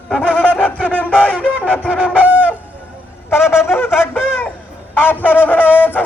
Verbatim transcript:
উপজেলা নেতৃবৃন্দ, ইউনিয়ন নেতৃবৃন্দ তারা বেতনে থাকবে। আপনারা